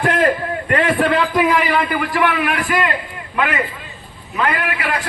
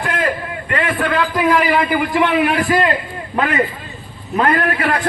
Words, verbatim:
దేశవ్యాప్తంగా ఇలాంటి ఉద్యమాలు నడిచి మరి మహిళలకి రక్షణ